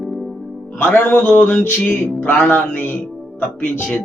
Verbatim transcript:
మరణములో నుంచి ప్రాణాన్ని తప్పించే